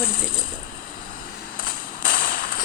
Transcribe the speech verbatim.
What is it?